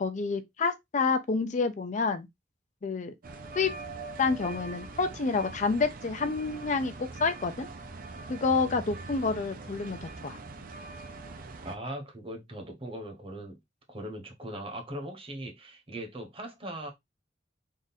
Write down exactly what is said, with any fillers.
거기 파스타 봉지에 보면 그 수입산 경우에는 프로틴이라고 단백질 함량이 꼭 써 있거든. 그거가 높은 거를 고르면 더 좋아. 아, 그걸 더 높은 거면 걸은, 걸으면 좋구나. 아, 그럼 혹시 이게 또 파스타